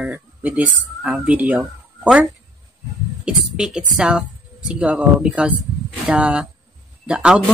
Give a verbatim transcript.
with this uh, video, or it speak itself siguro because the the album